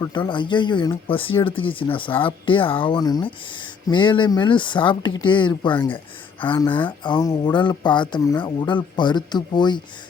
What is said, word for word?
சாப்பிட்டாலும் ஐயோ எனக்கு பசி எடுத்துக்கிச்சு நான் சாப்பிட்டே ஆகணும்னு மேலே மேலும் சாப்பிட்டுக்கிட்டே இருப்பாங்க. ஆனால் அவங்க உடல் பார்த்தோம்னா உடல் பருத்து போய்